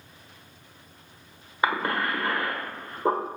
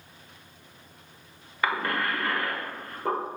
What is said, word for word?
(no speech)